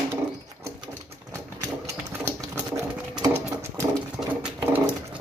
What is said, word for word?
(no speech)